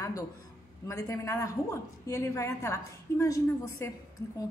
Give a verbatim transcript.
uma determinada rua e ele vai até lá. Imagina você encontrar